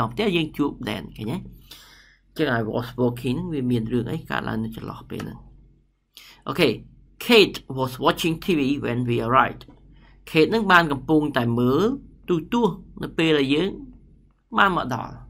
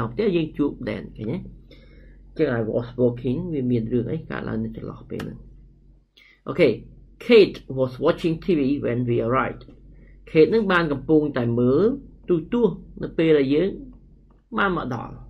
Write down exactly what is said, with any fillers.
học tiếp dương chụp đèn cái nhé chứ ai was working vì miền đường ấy cả là nóจะlọt bên này. Okay, Kate was watching ti vi when we arrived. Kate នឹងបានកំពុងតែមើលទូរទស្សន៍នៅពេលដែលយើងបានមកដល់